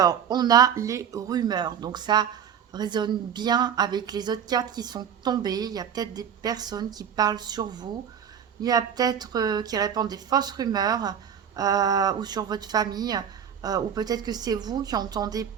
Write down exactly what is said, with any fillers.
Alors, on a les rumeurs. Donc, ça résonne bien avec les autres cartes qui sont tombées. Il y a peut-être des personnes qui parlent sur vous. Il y a peut-être euh, qui répandent des fausses rumeurs euh, ou sur votre famille. Euh, ou peut-être que c'est vous qui entendez